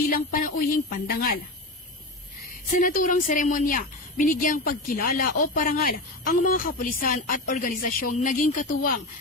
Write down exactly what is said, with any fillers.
bilang panauying pandangal. Sa naturang seremonya, binigyang pagkilala o parangal ang mga kapulisan at organisasyong naging katuwang